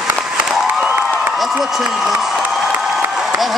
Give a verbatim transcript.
That's what changes.